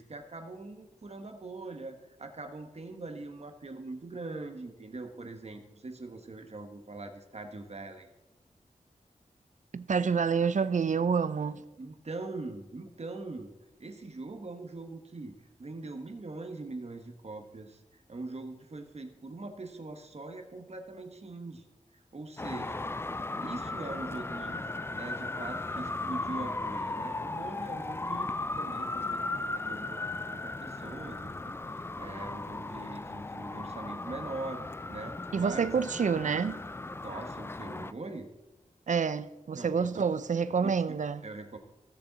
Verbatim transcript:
que acabam furando a bolha, acabam tendo ali um apelo muito grande, entendeu? Por exemplo, não sei se você já ouviu falar de Stardew Valley. Stardew Valley eu joguei, eu amo. Então, então, esse jogo é um jogo que vendeu milhões e milhões de cópias. É um jogo que foi feito por uma pessoa só e é completamente indie. Ou seja, isso é um jogo indie, né? De fato que explodiu a bolha, né? O Money é um jogo indie também, foi feito por pessoas, é um jogo de, de, de um orçamento menor, né? E você Mas, curtiu, né? nossa, o seu Money? É, você Não, gostou, você eu, recomenda. eu recomendo.